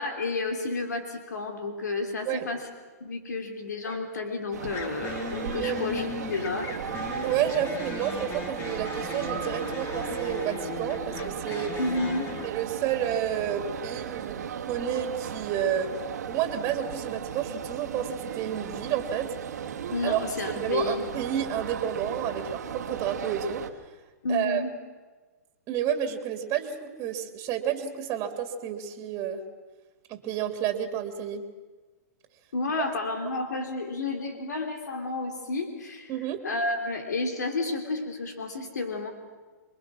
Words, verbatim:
Et il y a aussi le Vatican, donc heu, c'est assez Ouais. facile vu que je vis déjà en Italie, donc heu, que je rejoins déjà. Ouais, j'avoue, mais moi, franchement, quand je me pose la question, je vais directement penser au Vatican parce que c'est c'est le seul euh, pays que je connais qui. euh, Pour moi, de base, en plus, le Vatican, je suis toujours pensé que c'était une ville en fait. Alors, Non, c'est c'est un vraiment un pays. pays indépendant avec leur propre drapeau et tout. Euh, Mmh. mais ouais, mais je connaissais pas du tout que. Je savais pas du tout que Saint-Martin c'était aussi euh, un pays enclavé par l'Italie. Ouais, apparemment, enfin, j'ai je l'ai découvert récemment aussi, Mhm. heu et j'étais assez surprise parce que je pensais que c'était vraiment